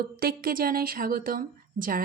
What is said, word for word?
প্রত্যেককে জানাই স্বাগতম। যারা